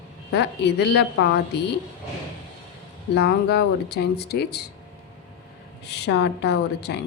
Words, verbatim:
இப்போ இதில் பாதி லாங்காக ஒரு செயின் ஸ்டிச், ஷார்ட்டாக ஒரு செயின்